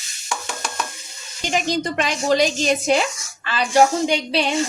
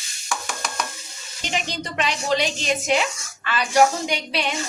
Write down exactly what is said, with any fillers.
এটা কিন্তু প্রায় গলে গিয়েছে। আর যখন দেখবেন